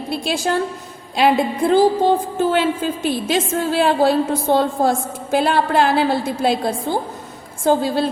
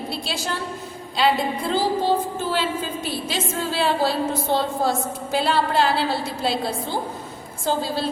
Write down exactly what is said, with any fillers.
multiplication and group of two and fifty. This we are going to solve first. પહેલા આપણે આને multiply કરશું. So we will